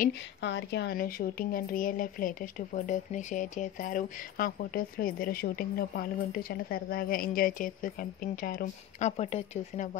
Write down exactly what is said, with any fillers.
Arya Anu shooting and real life latest ఫొటోస్ని share చేశారు. ఆ ఫొటోస్లో ఇద్దరు షూటింగ్లో పాల్గొంటూ చాలా సరదాగా ఎంజాయ్ చేస్తూ కనిపించారు. ఆ ఫొటోస్ చూసిన